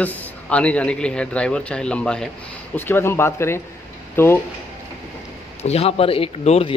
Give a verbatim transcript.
आने जाने के लिए है, ड्राइवर चाहे लंबा है। उसके बाद हम बात करें तो यहाँ पर एक डोर दिया